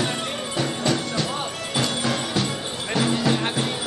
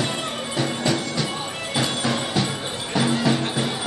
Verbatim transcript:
(no speech)